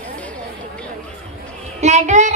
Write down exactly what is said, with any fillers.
நடுவர்